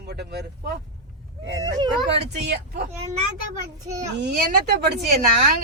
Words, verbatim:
என்னத்த படிச்சிய நீ என்னத்த படிச்சிய நாங்க